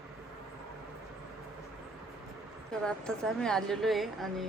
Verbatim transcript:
तर आत्ताच आम्ही आलेलो आहे आणि